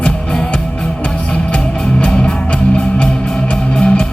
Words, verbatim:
(no speech)